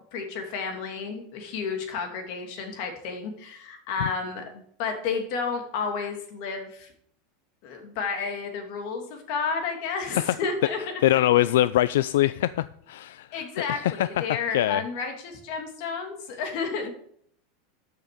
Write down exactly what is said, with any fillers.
preacher family, a huge congregation type thing. Um, but they don't always live by the rules of God, I guess. They don't always live righteously. Exactly. They're okay. Unrighteous gemstones.